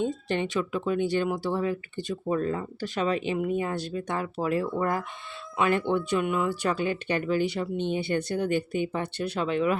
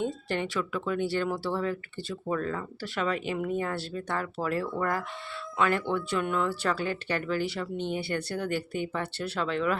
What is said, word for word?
জানি ছোট্ট করে নিজের মতোভাবে একটু কিছু করলাম। তো সবাই এমনি আসবে। তারপরে ওরা অনেক ওর জন্য চকলেট ক্যাডবেরি সব নিয়ে এসেছে, তো দেখতেই পাচ্ছ সবাই ওরা